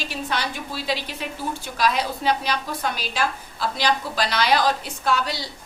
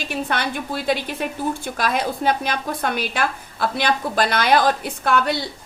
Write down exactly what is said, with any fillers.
एक इंसान जो पूरी तरीके से टूट चुका है, उसने अपने आप को समेटा, अपने आप को बनाया और इस काबिल